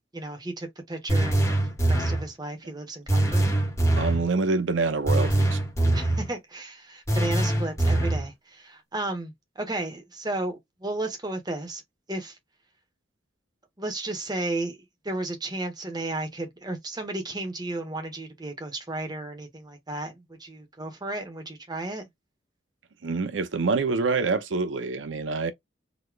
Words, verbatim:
You know, he took the picture and the rest of his life he lives in comfort. Unlimited banana royalties. Banana splits every day. Um, okay, so, well, let's go with this. If, let's just say there was a chance an A I could, or if somebody came to you and wanted you to be a ghostwriter or anything like that, would you go for it and would you try it? If the money was right, absolutely. I mean, I